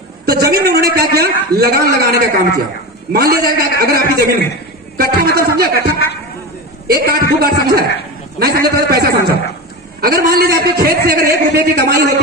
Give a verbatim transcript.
तो जमीन में उन्होंने क्या किया, लगान लगाने का काम किया। मान लिया जाए अगर आपकी जमीन है, कट्ठा मतलब समझा, कट्ठा एक काठ दो काठ समझा है, नहीं समझा तो पैसा समझा। अगर मान लीजिए आपके खेत से अगर एक रुपए की कमाई होती